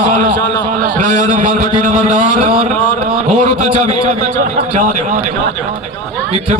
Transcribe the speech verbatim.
राजा number number और उत्ते चाबी चाह दे इत्थे